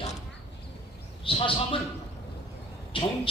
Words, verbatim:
사 삼은 정